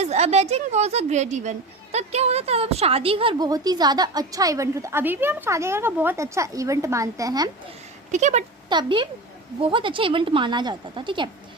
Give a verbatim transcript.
Wedding was a great event. तब क्या होता था, तब शादी घर बहुत ही ज़्यादा अच्छा इवेंट होता। अभी भी हम शादी घर का बहुत अच्छा इवेंट मानते हैं, ठीक है, बट तब भी बहुत अच्छा इवेंट माना जाता था, ठीक है।